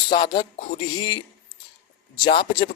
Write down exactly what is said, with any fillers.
साधक खुद ही जाप जप